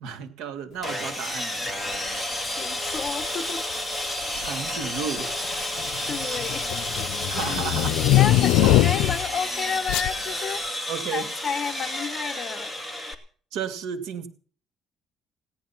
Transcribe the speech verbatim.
蛮高的，那我找答案。说唐子路。对。那很应该蛮 OK 的吗？就是 OK， 猜还蛮厉害的。这是进